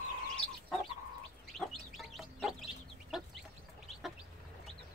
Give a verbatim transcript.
(no speech)